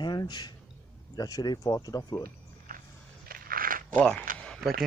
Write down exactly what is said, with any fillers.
Já tirei foto da flor. Ó, pra quem